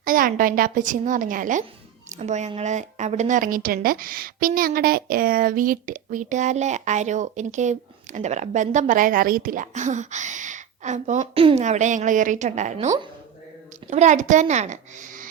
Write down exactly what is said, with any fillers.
അതാണ് കേട്ടോ എൻ്റെ അപ്പച്ചി എന്ന് പറഞ്ഞാൽ. അപ്പോൾ ഞങ്ങൾ അവിടെ നിന്ന് ഇറങ്ങിയിട്ടുണ്ട്. പിന്നെ ഞങ്ങളുടെ വീട്ട് വീട്ടുകാരിലെ ആരോ, എനിക്ക് എന്താ പറയുക ബന്ധം പറയാൻ അറിയത്തില്ല. അപ്പോൾ അവിടെ ഞങ്ങൾ കയറിയിട്ടുണ്ടായിരുന്നു. ഇവിടെ അടുത്ത് തന്നെയാണ്.